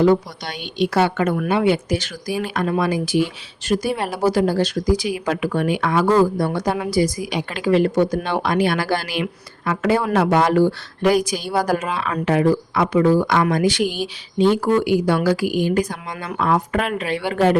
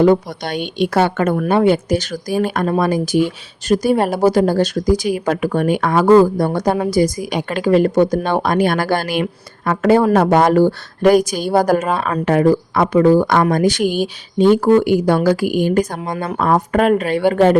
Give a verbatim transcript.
పోతాయి. ఇక అక్కడ ఉన్న వ్యక్తి శృతిని అనుమానించి శృతి వెళ్ళబోతుండగా శృతి చెయ్యి పట్టుకొని ఆగు, దొంగతనం చేసి ఎక్కడికి వెళ్ళిపోతున్నావు అని అనగానే అక్కడే ఉన్న బాలు రే చెయ్యి వదలరా అంటాడు. అప్పుడు ఆ మనిషి నీకు ఈ దొంగకి ఏంటి సంబంధం, ఆఫ్టర్ ఆల్ డ్రైవర్ గాడు